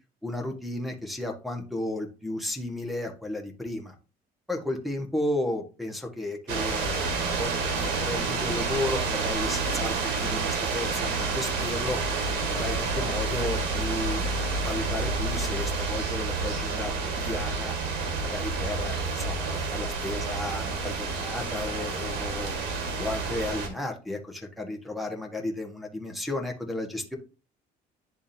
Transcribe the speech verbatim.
una routine che sia quanto il più simile a quella di prima. Poi col tempo penso che che poi con il lavoro avrai senz'altro più dimestichezza per gestirlo, avrai anche modo di valutare tu se stravolgere la tua agenda quotidiana, magari per, non so, per fare la spesa in qualche giornata o o o anche allenarti, ecco, cercare di trovare magari de una dimensione, ecco, della gestio